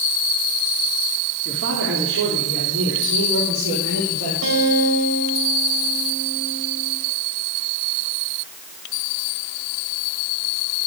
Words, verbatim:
Your father has a shorter, he has neither. So you work and see what any effect.